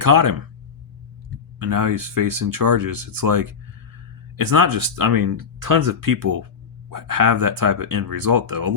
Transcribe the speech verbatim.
caught him. And now he's facing charges. It's like, it's not just, I mean, tons of people have that type of end result, though.